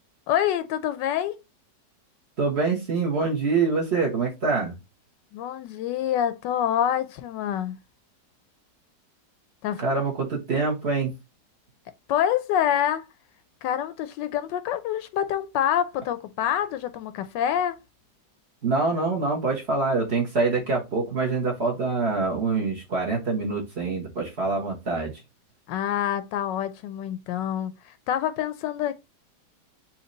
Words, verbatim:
Oi, tudo bem? Tô bem, sim, bom dia. E você, como é que tá? Bom dia, tô ótima. Tá... Caramba, quanto tempo, hein? Pois é. Caramba, tô te ligando pra cá pra gente bater um papo. Tá ocupado? Já tomou café? Não, não, não, pode falar. Eu tenho que sair daqui a pouco, mas ainda falta uns quarenta minutos ainda. Pode falar à vontade. Ah, tá ótimo então. Tava pensando aqui.